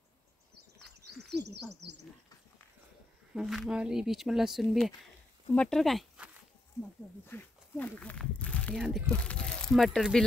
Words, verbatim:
और ये बीच में लहसुन भी है। मटर का है, यहाँ देखो मटर भी